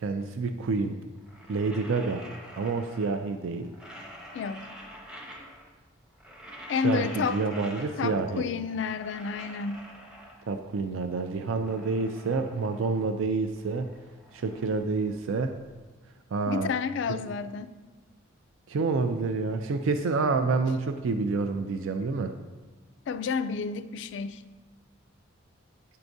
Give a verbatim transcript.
Kendisi bir queen. Lady Gaga. Ama o siyahi değil. Yok. En böyle top, top queenlerden aynen. Top queenlerden. Rihanna değilse, Madonna değilse, Shakira değilse. Aa, bir tane kaldı zaten. Kim olabilir ya? Şimdi kesin aa ben bunu çok iyi biliyorum diyeceğim değil mi? Tabii canım, bilindik bir şey.